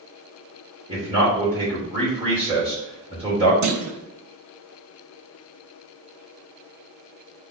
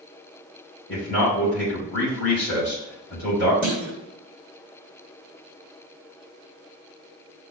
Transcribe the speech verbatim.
If not, we'll take a brief recess until Doctor